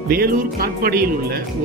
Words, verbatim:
வேலூர் காட்பாடியில் உள்ள